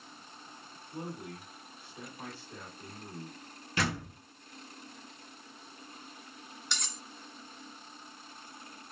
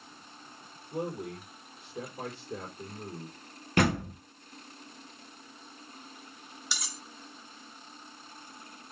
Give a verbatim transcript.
Slowly, step by step, they move.